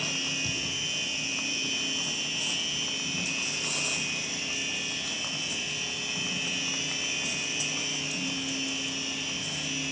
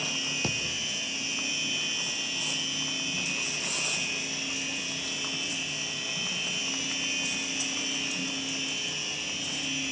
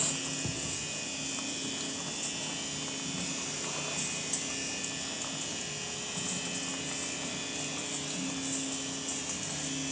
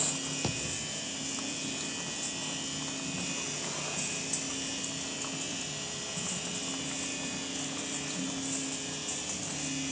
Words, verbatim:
(no speech)